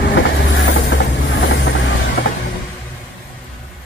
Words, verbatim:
(no speech)